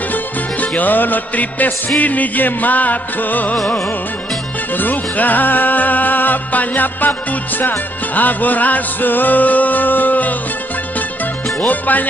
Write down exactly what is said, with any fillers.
κι όλο τρύπες είναι γεμάτο ρούχα, παλιά παπούτσα αγοράζω. Ο παλιά